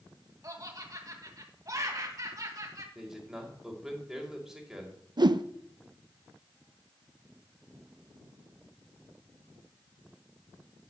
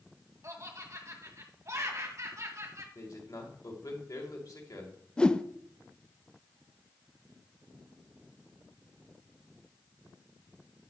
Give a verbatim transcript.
They did not open their lips again.